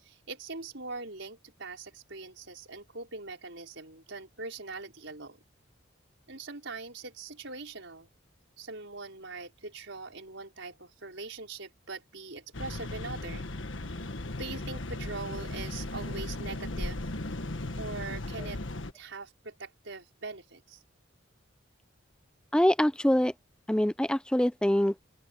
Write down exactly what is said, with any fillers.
It seems more linked to past experiences and coping mechanism than personality alone. And sometimes it's situational. Someone might withdraw in one type of relationship but be expressive in other. Do you think withdrawal is always negative, or can it have protective benefits? I actually, I mean, I actually think